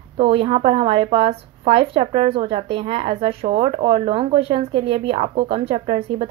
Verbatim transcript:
तो यहाँ पर हमारे पास फाइव चैप्टर्स हो जाते हैं एज अ शॉर्ट, और लॉन्ग क्वेश्चंस के लिए भी आपको कम चैप्टर्स ही